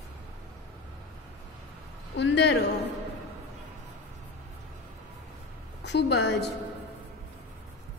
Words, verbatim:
ઉંદરો ખૂબ જ